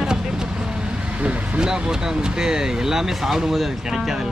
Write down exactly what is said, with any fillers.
அப்படியே போட்டுருவாங்க. ஃபுல்லாக போட்டால் வந்துட்டு எல்லாமே சாப்பிடும்போது அது கிடைக்காது.